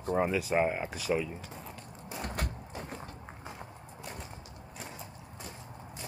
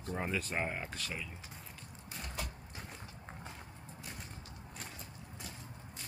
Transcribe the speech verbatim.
Around this side, I can show you.